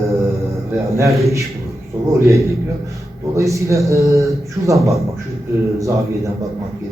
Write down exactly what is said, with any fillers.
veya nerede iş bulur soru oraya geliyor. Dolayısıyla e, şuradan bakmak, şu e, zaviyeden bakmak gerekiyor.